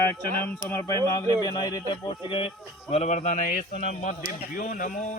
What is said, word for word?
क्षणं समर्पयामि अग्निभ्यो नैवेद्य पौष्टिके बलवर्धनाय स्तनं मध्येभ्यो नमो